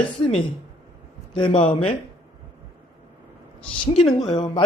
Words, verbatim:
말씀이 내 마음에 심기는 거예요.